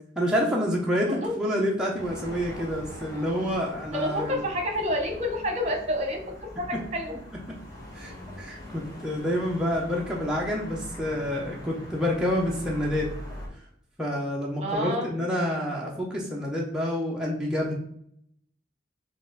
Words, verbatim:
انا مش عارف، انا ذكريات الطفوله دي بتاعتي مأساويه كده، بس اللي هو انا انا بفكر في حاجه حلوه، ليه كل حاجه مأساويه؟ ليه تفكر في حاجه حلوه؟ كنت دايما ب- بركب العجل، بس آه، كنت بركبها بالسندات. فلما قررت اه ان انا افك السندات بقى وقلبي جابني.